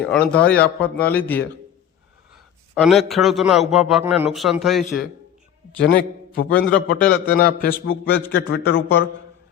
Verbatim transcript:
અણધારી આફતના લીધે અનેક ખેડૂતોના ઊભા પાકને નુકસાન થયું છે, જેને ભૂપેન્દ્ર પટેલે તેના ફેસબુક પેજ કે ટ્વિટર ઉપર